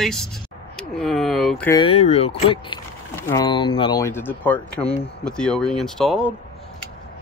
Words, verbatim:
Okay, real quick. Um, not only did the part come with the O-ring installed,